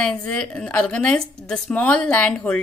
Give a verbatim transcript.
organize the small landholders